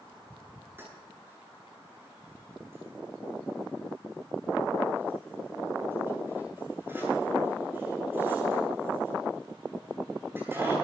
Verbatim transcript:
(no speech)